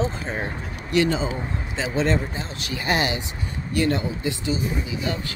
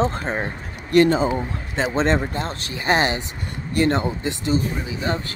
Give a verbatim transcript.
tell her, you know, that whatever doubt she has, you know, this dude really loves you.